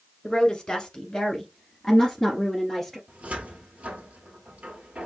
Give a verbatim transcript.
The road is dusty, very. I must not ruin a nice drive.